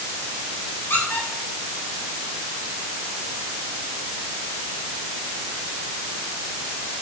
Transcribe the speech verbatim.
(no speech)